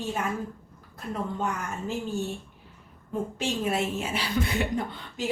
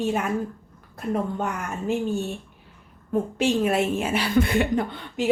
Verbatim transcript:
มีร้านขนมหวานไม่มีหมูปิ้งอะไรอย่างเงี้ยนะเพื่อนเนาะ